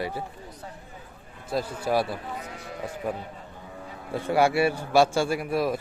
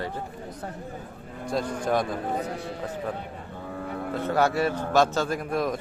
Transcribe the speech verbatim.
চারশো চাওয়া দাম দর্শক আগের বাচ্চাতে কিন্তু